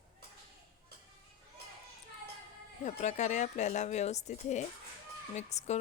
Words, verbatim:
ह्या प्रकारे आपल्याला व्यवस्थित हे मिक्स करून